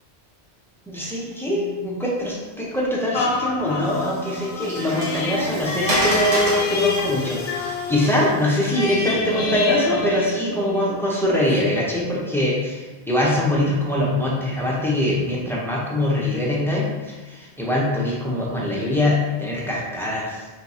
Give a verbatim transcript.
Sí, encuentro que encuentro tan subjetivo, ¿no? Aunque sé que lo montañoso no sé si te lo te lo banco mucho. Quizá, no sé si directamente montañoso, pero sí como con con su relieve, ¿cachai? Porque igual son bonitos como los montes, aparte que mientras más como relieve tengáis, igual podéis como con la lluvia tener cascadas.